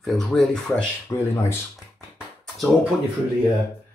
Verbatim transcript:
Feels really fresh, really nice. So I won't put you through the uh,